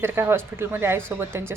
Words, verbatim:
तर काय हॉस्पिटलमध्ये आईसोबत त्यांच्या